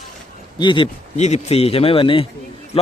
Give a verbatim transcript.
ยี่สิบยี่สิบสี่ใช่ไหมวันนี้